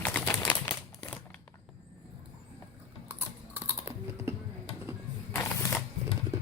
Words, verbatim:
(no speech)